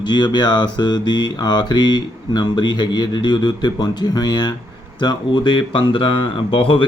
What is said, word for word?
ਜੀ ਅਭਿਆਸ ਦੀ ਆਖਰੀ ਨੰਬਰ ਹੀ ਹੈਗੀ ਹੈ ਜਿਹੜੀ ਉਹਦੇ ਉੱਤੇ ਪਹੁੰਚੇ ਹੋਏ ਆ। ਤਾਂ ਉਹਦੇ ਪੰਦਰਾਂ ਬਹੁ